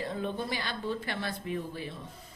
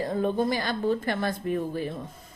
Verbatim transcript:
लोगों में आप बहुत फेमस भी हो गए हो।